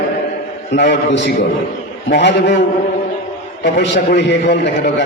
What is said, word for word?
নাৱত গুচি গ'ল। মহাদেৱও তপস্যা কৰি শেষ হ'ল, তেখেতক